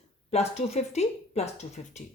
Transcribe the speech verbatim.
plus two hundred fifty plus two hundred fifty.